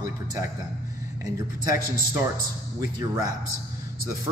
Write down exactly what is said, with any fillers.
protect them. And your protection starts with your wraps. So the first